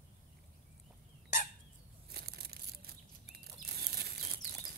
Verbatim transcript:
(no speech)